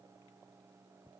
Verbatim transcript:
(no speech)